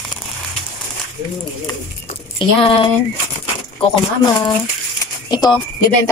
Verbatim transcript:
Ayan. Coco Mama. Ito, bibenta